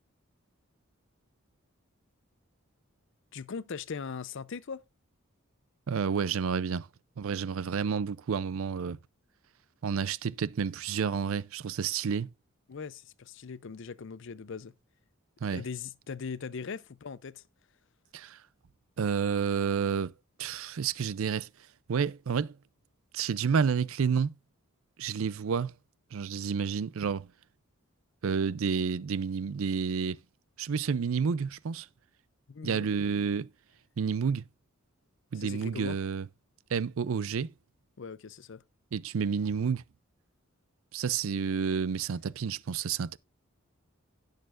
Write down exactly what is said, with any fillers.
Tu comptes t'acheter un synthé, toi? Euh, ouais, j'aimerais bien. En vrai, j'aimerais vraiment beaucoup à un moment euh, en acheter peut-être même plusieurs en vrai. Je trouve ça stylé. Ouais, c'est super stylé, comme déjà comme objet de base. T'as Ouais. des, t'as des, t'as des refs ou pas en tête? Euh... pff, Est-ce que j'ai des rêves? Ouais, en vrai, j'ai du mal avec les noms. Je les vois, genre je les imagine, genre euh, des des mini des. Je sais plus, c'est mini Moog, je pense. Il y a Minimoog. le mini Moog ou Ça des s'écrit Moog comment? euh, M O O G Ouais, ok, c'est ça. et tu mets mini Moog. Ça c'est euh, mais c'est un tapin, je pense. Ça c'est un